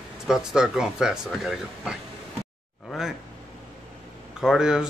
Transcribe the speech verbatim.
It's about to start going fast, so I gotta go. Bye. All right. Cardio's